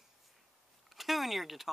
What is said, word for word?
Tune your guitar.